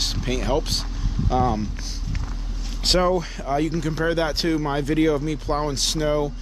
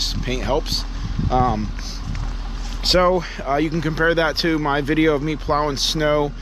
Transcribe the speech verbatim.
Paint helps. Um, so uh, you can compare that to my video of me plowing snow